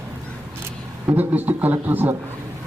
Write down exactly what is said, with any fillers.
Either district collector sir.